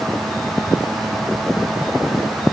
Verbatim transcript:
(no speech)